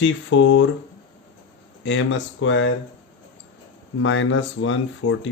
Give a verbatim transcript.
fifty four M square minus one forty